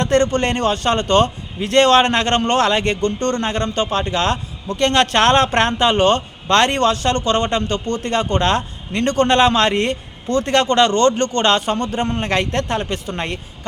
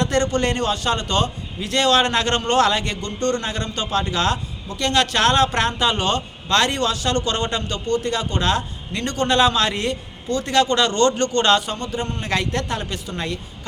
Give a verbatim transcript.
ఎడతెరుపు లేని వర్షాలతో విజయవాడ నగరంలో అలాగే గుంటూరు నగరంతో పాటుగా ముఖ్యంగా చాలా ప్రాంతాల్లో భారీ వర్షాలు కురవటంతో పూర్తిగా కూడా నిండుకుండలా మారి పూర్తిగా కూడా రోడ్లు కూడా సముద్రంగా అయితే తలపిస్తున్నాయి.